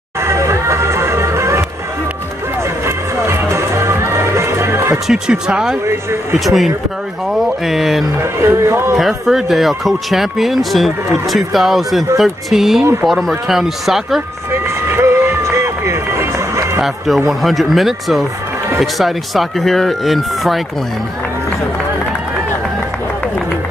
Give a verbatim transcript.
A two two tie between Perry Hall and Hereford. They are co-champions in the two thousand thirteen Baltimore County Soccer. After one hundred minutes of exciting soccer here in Franklin.